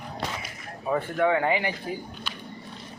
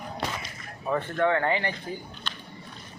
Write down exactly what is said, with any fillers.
Hoje dá o Enem, né, tio?